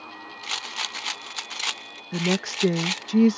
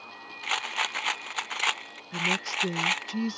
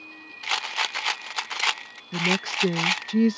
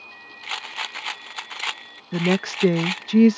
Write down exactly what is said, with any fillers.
The next day Jesus